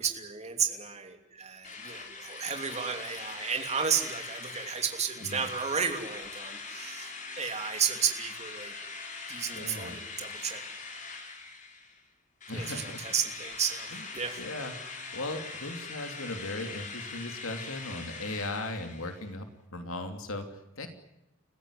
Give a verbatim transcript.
experience, and I, uh, you know, heavily rely on A I. And honestly, like I look at high school students now, they're already reliant on A I, so to speak, where they're using their phone to double check answers on tests and things. So yeah, Yeah. Well, this has been a very interesting discussion on A I and working up from home. So thank